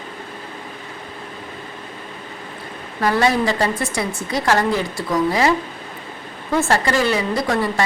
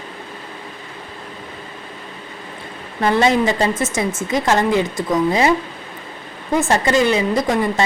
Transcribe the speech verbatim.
நல்லா இந்த கன்சிஸ்டன்சிக்கு கலந்து எடுத்துக்கோங்க. இப்போ சர்க்கரையிலேருந்து கொஞ்சம்